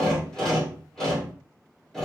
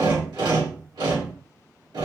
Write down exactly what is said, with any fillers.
(no speech)